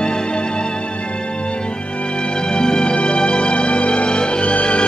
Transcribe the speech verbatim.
(no speech)